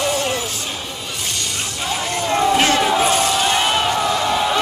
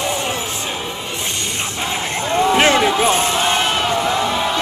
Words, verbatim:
Beautiful.